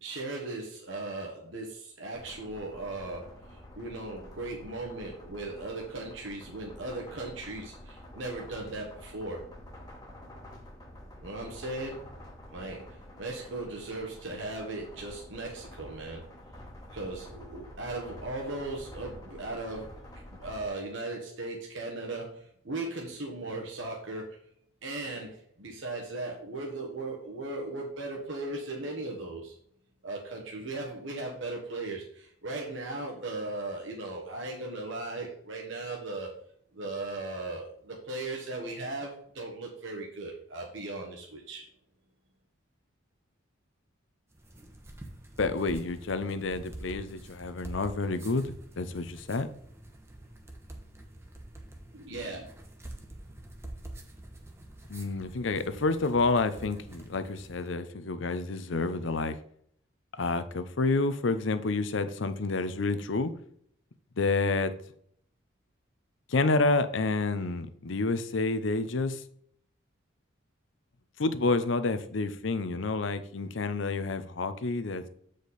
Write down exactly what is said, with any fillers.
share this uh, this actual uh, you know great moment with other countries when other countries never done that before. You know what I'm saying? Like, Mexico deserves to have it, just Mexico, man. Because out of all those, uh, out of uh, United States, Canada, we consume more soccer, and besides that, we're the we're we're we're better players than any of those uh, countries. We have we have better players right now. The you know I ain't gonna lie. Right now, the the the players that we have don't look very good. I'll be honest with you. But wait, you're telling me that the players that you have are not very good? That's what you said? Yeah. Mm, I think I, first of all, I think, like you said, I think you guys deserve the like uh, cup for you. For example, you said something that is really true, that Canada and the U S A, they just football is not that their thing, you know. Like in Canada, you have hockey that